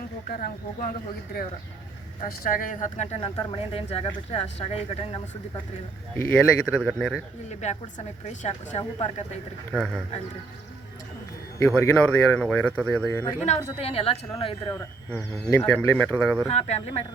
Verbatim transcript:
ಹೋಗಾರ ಹಂಗೆ ಹೋಗುವಂಗೆ ಹೋಗಿದ್ರಿ ಅವರು ಅಷ್ಟಾಗ ಹತ್ತು ಗಂಟೆ ನಂತರ ಮನೆಯಿಂದ ಏನು ಜಾಗ ಬಿಟ್ಟರೆ ಅಷ್ಟಾಗ ಈ ಘಟನೆ ನಮ್ಮ ಸುದ್ದಿ ಪತ್ರ ಇಲ್ಲ. ಎಲ್ಲಾಗಿತ್ತು ಇದು ಘಟನೆ ರೀ? ಇಲ್ಲಿ ಬ್ಯಾಕ್ವರ್ಡ್ ಸಮೀಪ ರೀ ಶಾಹು ಶಾಹು ಪಾರ್ಕ್ ಅಂತ ಐತ್ರಿ ಅಲ್ರಿ. ಈ ಹೊರಗಿನವ್ರದ್ದು ಏನೋ ವೈರತ್ವದ ಏನು ಹೊರಗಿನವ್ರ ಜೊತೆ ಏನು ಎಲ್ಲ ಚಲೋನ ಇದ್ರಿ ಅವ್ರು. ನಿಮ್ಮ ಫ್ಯಾಮಿಲಿ ಮ್ಯಾಟ್ರದಾಗ ಅದ? ಹಾಂ ಫ್ಯಾಮಿಲಿ ಮ್ಯಾಟ್ರ್